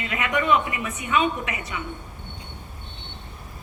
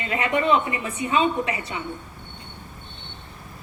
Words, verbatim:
रहबरों अपने मसीहाओं को पहचानो।